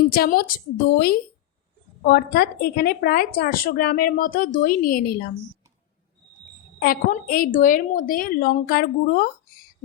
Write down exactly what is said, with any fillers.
তিন চামচ দই, অর্থাৎ এখানে প্রায় চারশো গ্রামের মতো দই নিয়ে নিলাম। এখন এই দইয়ের মধ্যে লঙ্কার গুঁড়ো,